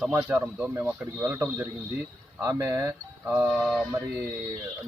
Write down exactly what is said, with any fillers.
సమాచారంతో మేము అక్కడికి వెళ్ళటం జరిగింది. ఆమె మరి